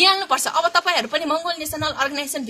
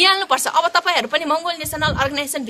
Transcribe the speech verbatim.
निहाल्नुपर्छ। अब तपाईहरु पनि मंगोल नेशनल अर्गनाइजेसन